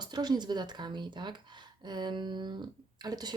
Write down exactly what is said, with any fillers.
ostrożnie z wydatkami, tak? Um, ale to się